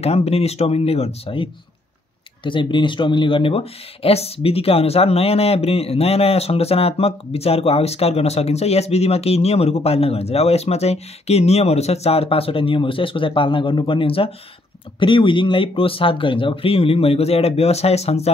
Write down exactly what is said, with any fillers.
काम ब्रेनस्टर्मिङले गर्दछ है त्यो चाहिँ ब्रेनस्टर्मिङले गर्ने भयो यस विधिका अनुसार नयाँ नयाँ ब्रेन नयाँ नयाँ संरचनात्मक विचारको आविष्कार गर्न सकिन्छ यस विधिमा केही नियमहरूको पालना गरिन्छ अब यसमा चाहिँ केही नियमहरू छ चार पाँचवटा नियमहरू छ यसको चाहिँ पालना गर्नुपर्ने हुन्छ फ्री विलिङलाई प्रोत्साहित गरिन्छ अब फ्री विलिङ भनेको चाहिँ एउटा व्यवसाय सञ्चालन